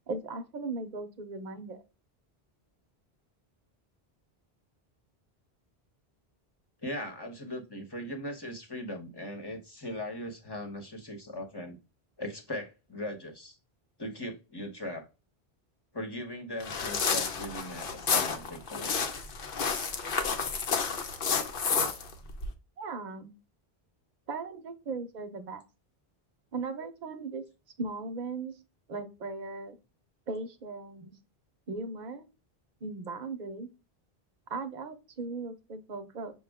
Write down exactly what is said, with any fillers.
It's actually my go-to reminder. Yeah, absolutely. Forgiveness is freedom, and it's hilarious how narcissists often expect grudges to keep you trapped. Forgiving them feels like winning at a silent victory. Yeah, silent victories are the best. And over time, these small wins like prayer, patience, humor, and boundaries add up to real spiritual growth.